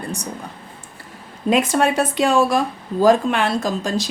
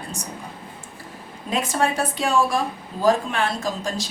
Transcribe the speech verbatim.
होगा। नेक्स्ट हमारे पास क्या होगा, वर्कमैन कंपनसेशन